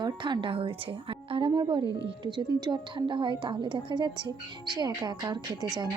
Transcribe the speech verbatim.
জ্বর ঠান্ডা হয়েছে। আর আমার বরের একটু যদি জ্বর ঠান্ডা হয় তাহলে দেখা যাচ্ছে সে একা একা আর খেতে চায় না।